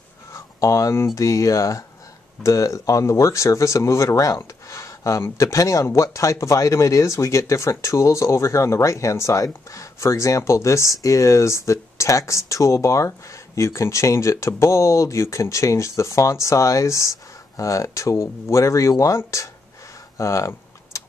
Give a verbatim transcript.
on the uh, the on the work surface and move it around. Um, depending on what type of item it is, we get different tools over here on the right hand side. For example, this is the text toolbar. You can change it to bold, you can change the font size uh, to whatever you want. Uh,